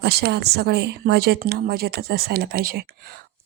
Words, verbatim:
कसे आहात सगळे? मजेत ना? मजेतच असायला पाहिजे.